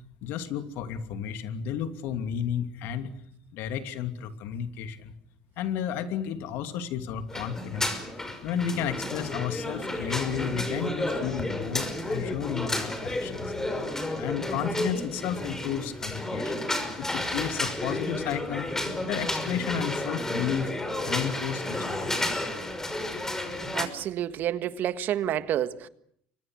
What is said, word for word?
just look for information. They look for meaning and direction through communication. And uh, I think it also shapes our confidence. When we can express ourselves clearly, we tend to feel more secure in our actions. And confidence itself improves communication. It creates a positive cycle where explanation and self-belief reinforce each other. Absolutely, and reflection matters.